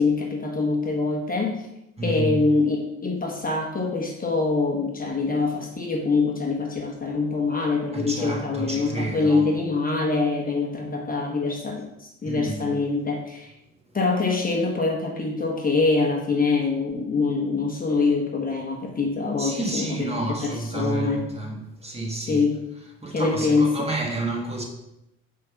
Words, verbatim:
Mi è capitato molte volte, Mh-mh. ehm, i in passato questo, ceh mi dava fastidio, comunque ceh mi faceva stare un po' male, perché Eh dicevo: certo, "Cavoli, non ci ho fatto niente credo. di male, vengo trattata diversa s Mh-mh. diversamente". Però crescendo poi ho capito che alla fine, mhmm, non non sono io il problema, capito? A volte Sì, sono sì, proprio no, tante persone. assolutamente. Sì, sì. Sì. Che ne Purtroppo secondo pensi? me è una cos